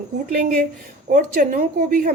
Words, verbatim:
कूट लेंगे और चनों को भी हम